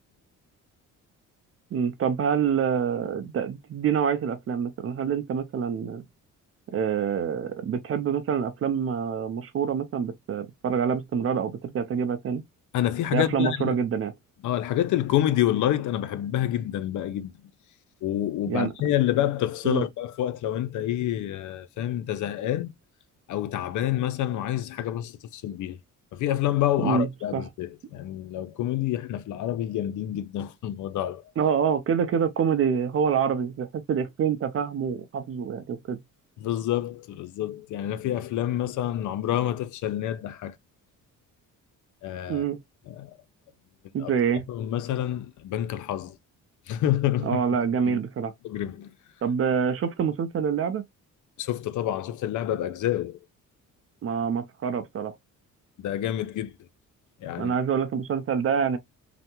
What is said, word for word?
مم. طب هل آه، ده- دي نوعية الأفلام مثلا، هل أنت مثلا آه، بتحب مثلا أفلام آه، مشهورة مثلا بت- بتتفرج عليها باستمرار أو بترجع تجيبها تاني؟ انا في هي حاجات أفلام مشهورة بقى، جدا يعني. اه الحاجات الكوميدي واللايت انا بحبها جدا بقى جدا. و- وبعدين يعني هي اللي بقى بتفصلك مم. بقى في وقت لو انت ايه آه، فاهم، انت زهقان او تعبان مثلا وعايز حاجه بس تفصل بيها. ففي افلام بقى وعربي مم. بقى صح. بالذات، يعني لو كوميدي احنا في العربي جامدين جدا في الموضوع ده. اه اه كده كده الكوميدي هو العربي، بتحس الإفيه أنت فاهمه وحافظه يعني وكده. بالظبط بالظبط، يعني انا في افلام مثلا عمرها ما تفشل ان هي تضحك. آه، مم. من زي إيه؟ اكترهم مثلا بنك الحظ. اه لا جميل بصراحة. مجرم. طب آه، شفت مسلسل اللعبة؟ شفت طبعا، شفت اللعبه باجزائه. ما مسخرة بصراحة. ده جامد جدا يعني. أنا عايز أقول لك المسلسل ده يعني